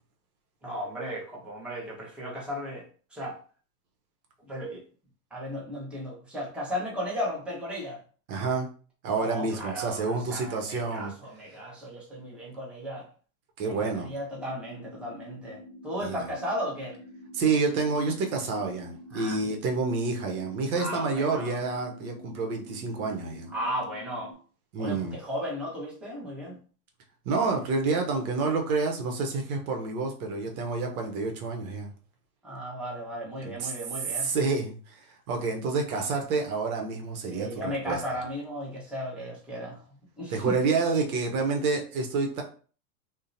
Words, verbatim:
No, hombre, como, hombre, yo prefiero casarme, o sea, pero, a ver, no, no entiendo, o sea, casarme con ella o romper con ella. Ajá, ahora no, mismo, claro, o sea, según tu casarme, situación. Me caso, me caso, yo estoy muy bien con ella. Qué bueno. Ella, totalmente, totalmente. ¿Tú estás casado o qué? Sí, yo tengo, yo estoy casado ya, y tengo mi hija ya. Mi hija ya está ah, mayor, bueno. ya, ya cumplió veinticinco años ya. Ah, bueno, bueno, mm. qué joven, ¿no? ¿Tuviste? Muy bien. No, en realidad, aunque no lo creas, no sé si es que es por mi voz, pero yo tengo ya cuarenta y ocho años ya. Ah, vale, vale, muy bien, muy bien, muy bien. Sí. Ok, entonces casarte ahora mismo sería sí, tu yo me caso ahora mismo y que sea lo que Dios quiera. Te juraría de que realmente estoy tan